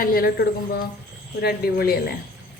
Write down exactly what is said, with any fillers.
മല്ലിയില ഇട്ട് കൊടുക്കുമ്പോൾ ഒരു അടിപൊളിയല്ലേ.